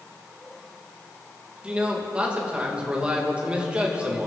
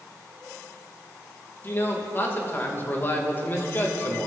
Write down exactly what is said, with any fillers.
You know, lots of times we're liable to misjudge someone